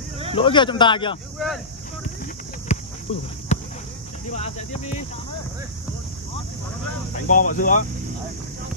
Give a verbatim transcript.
Lỗi kìa trọng tài kìa. Đánh bom vào giữa.